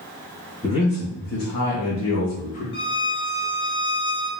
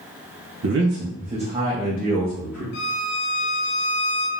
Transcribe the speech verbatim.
Vincent, with his high ideals of